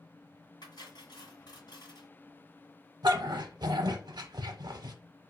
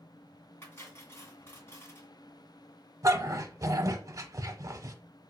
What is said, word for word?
(no speech)